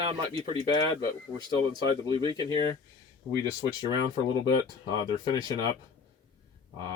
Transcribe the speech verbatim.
Now might be pretty bad, but we're still inside the Blue Beacon here. We just switched around for a little bit. Uh, they're finishing up. Uh,